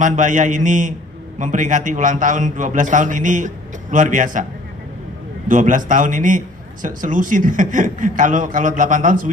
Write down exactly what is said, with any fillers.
Taman Baya ini memperingati ulang tahun dua belas tahun ini luar biasa. dua belas tahun ini selusin. Kalau kalau delapan tahun